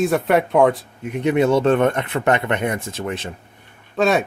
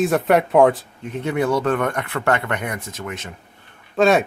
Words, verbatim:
These effect parts, you can give me a little bit of an extra back of a hand situation. But hey,